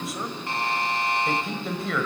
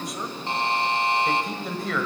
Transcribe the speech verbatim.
Sir, they peeped and peered